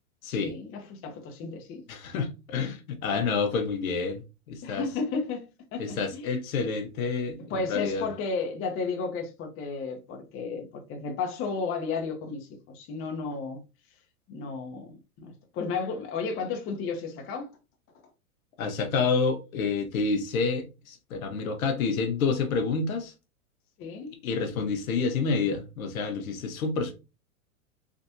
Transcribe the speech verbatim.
Sí. Sí, la, fo- la fotosíntesis. Ah, no, pues muy bien. Estás, estás excelente en Pues es realidad. porque, ya te digo que es porque, porque, porque repaso a diario con mis hijos, si no, no, no, no esto. Pues me, ha- oye, ¿cuántos puntillos he sacado? Has sacado, eh, te dice, espera, miro acá, te dice doce preguntas Sí. y respondiste diez y media. O sea, lo hiciste súper.